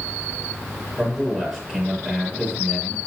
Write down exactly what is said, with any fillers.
from the left came a band of men